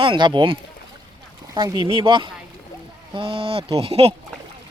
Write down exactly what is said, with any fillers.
ครับผมตั้งพี่มีบ่อ้าโถ